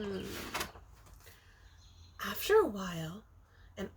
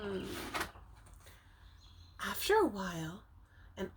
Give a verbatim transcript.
Mm. After a while, an